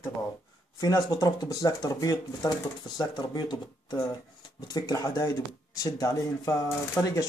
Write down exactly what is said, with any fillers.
تبعه. في ناس بتربطه بسلاك تربيط، بتربط في سلاك تربيط وبتفك الحدايد وبتشد عليهم، فطريقة